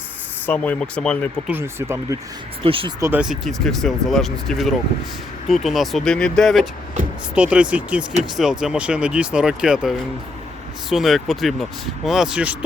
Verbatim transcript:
самої максимальної потужності там йдуть сто шість - сто десять кінських сил, в залежності від року. Тут у нас один і дев'ять, сто тридцять кінських сил. Ця машина дійсно ракета, він суне як потрібно. У нас ще